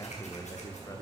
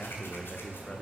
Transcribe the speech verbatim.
afterwards, I think